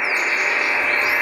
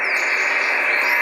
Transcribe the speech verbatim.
(no speech)